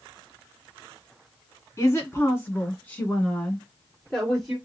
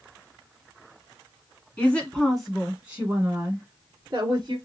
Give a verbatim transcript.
Is it possible, she went on, that with your